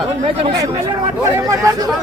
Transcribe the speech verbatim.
major